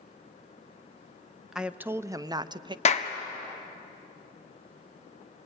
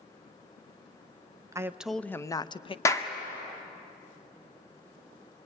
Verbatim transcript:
I have told him not to pay.